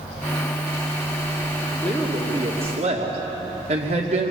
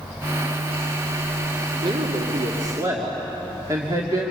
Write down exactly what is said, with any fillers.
They were looking at the sled and had been